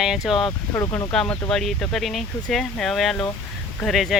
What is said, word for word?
અહીંયા જો થોડું ઘણું કામ હતું વાળીએ તો કરી નાખ્યું છે ને હવે હાલો ઘરે જાય.